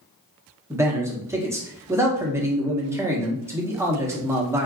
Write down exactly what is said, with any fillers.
banners and tickets without permitting the women carrying them to be the objects of mob violence.